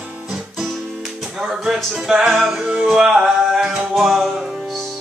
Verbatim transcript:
No regrets about who I was.